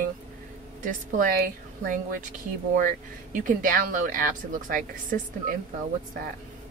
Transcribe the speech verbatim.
display, language, keyboard. You can download apps. It looks like system info. What's that?